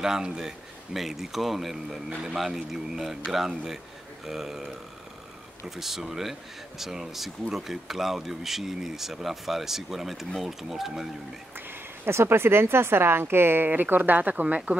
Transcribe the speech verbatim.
grande medico nel, nelle mani di un grande eh, professore. Sono sicuro che Claudio Vicini saprà fare sicuramente molto molto meglio di me. La sua presidenza sarà anche ricordata come, come